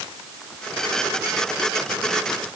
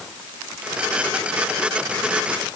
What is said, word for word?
(no speech)